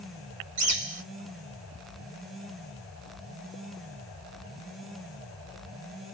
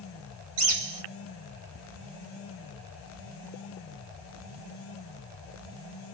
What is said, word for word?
(no speech)